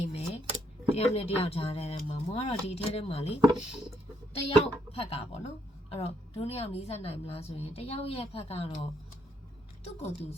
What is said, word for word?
မယ်တယောက်နဲ့တယောက်ကြားထဲမှာမကတော့ဒီထဲထဲမှာလေတယောက်ဖက်ကပေါ့နော်အဲ့တော့ဒုနှစ်ယောက်နီးစပ်နိုင်မလားဆိုရင်တယောက်ရဲ့ဖက်ကတော့သူ့ကိုယ်သူ